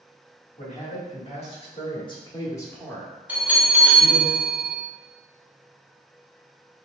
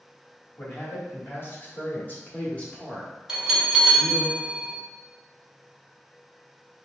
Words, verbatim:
When habit and past experience play this part, real